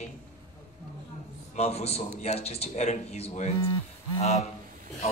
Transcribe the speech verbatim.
Mavuso, he has just to add in his words. Um,